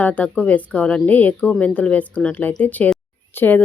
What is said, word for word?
చాలా తక్కువ వేసుకోవాలండి. ఎక్కువ మెంతులు వేసుకున్నట్లయితే చేదు చేదు